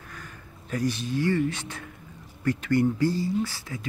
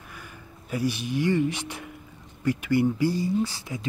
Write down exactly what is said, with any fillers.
that is used between beings that